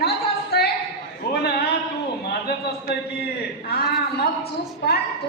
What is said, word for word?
असतंय हो ना, तू माझंच असतंय की. हा मग चूक पण